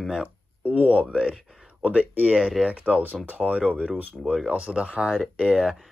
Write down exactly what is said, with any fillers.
med over, og det er Rekdal som tar over Rosenborg. Altså, det her er